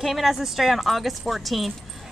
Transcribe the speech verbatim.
came in as a stray on August fourteenth.